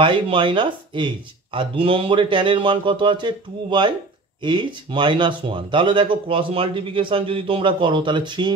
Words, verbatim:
Five minus H, আর দু নম্বরে ট্যানের মান কত আছে two by H minus one. তাহলে দেখো ক্রস মাল্টিপ্লিকেশন যদি তোমরা করো তাহলে থ্রি